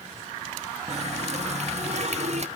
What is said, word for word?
(no speech)